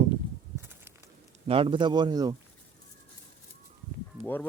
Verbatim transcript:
લાટ બધા બોર છે તો બોર